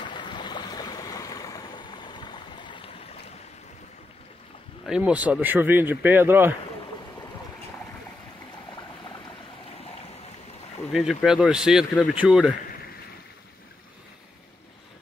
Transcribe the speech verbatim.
Aí, moçada, chuvinho de pedra, ó. Chuvinho de pedra orcedo aqui na bichura.